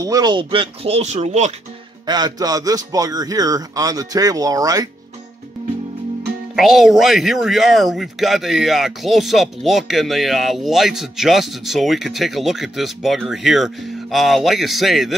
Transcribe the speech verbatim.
A little bit closer look at uh, this bugger here on the table, all right? All right, here we are. We've got a uh, close-up look and the uh, lights adjusted so we can take a look at this bugger here. Uh, like I say, this